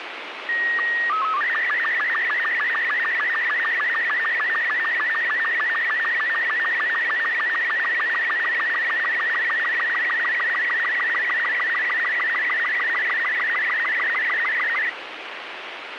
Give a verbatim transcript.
(no speech)